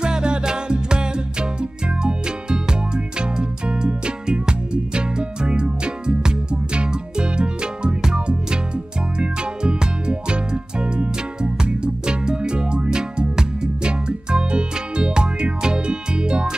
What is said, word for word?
dreader than dread.